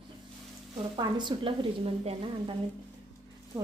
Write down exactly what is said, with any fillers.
थोडं पाणी सुटलं फ्रीजमध्ये त्यांना आणि आम्ही